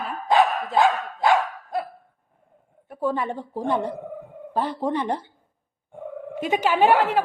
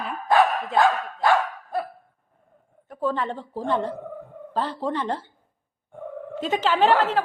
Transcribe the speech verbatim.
कोण आलं बघ, कोण आलं बा, कोण आलं तिथं? कॅमेरामध्ये